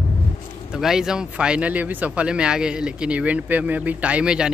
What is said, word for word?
तो गाइस हम फाइनली अभी सफाले में आ गए, लेकिन इवेंट पे हमें अभी टाइम है जाने